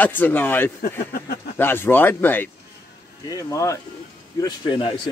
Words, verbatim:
That's alive. That's right, mate. Yeah, mate. You're Australian accent.